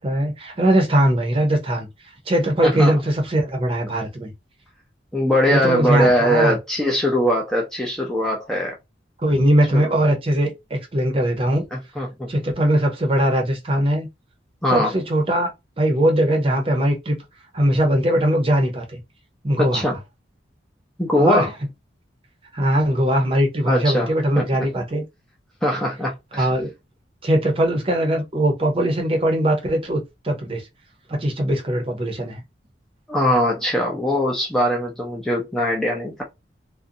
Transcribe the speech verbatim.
क्या है? राजस्थान भाई, राजस्थान। क्षेत्रफल के हिसाब से सबसे ज्यादा बड़ा है भारत में। बढ़िया ये है, तो तुम्हें बढ़िया आता है, होगा। अच्छी शुरुआत है, अच्छी शुरुआत है। कोई नहीं, मैं तुम्हें चलो। और अच्छे से एक्सप्लेन कर देता हूँ। क्षेत्रफल में सबसे बड़ा राजस्थान है। सबसे हाँ। छोटा भाई वो जगह है जहाँ पे हमारी ट्रिप हमेशा बनती है बट हम लोग जा नहीं पाते, गोवा। अच्छा। गोवा। और हाँ, गोवा हमारी ट्रिप हमेशा अच्छा। बनती है बट हम लोग जा नहीं पाते। और क्षेत्रफल उसका अगर वो पॉपुलेशन के अकॉर्डिंग बात करें तो उत्तर प्रदेश, पच्चीस छब्बीस करोड़ पॉपुलेशन है। हाँ, अच्छा, वो उस बारे में तो मुझे उतना आइडिया नहीं था।